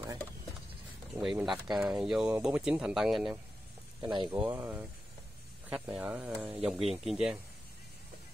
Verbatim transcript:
Đấy. Chuẩn bị mình đặt vô bốn mươi chín thành tăng anh em. Cái này của khách này ở Dòng Ghiền, Kiên Giang.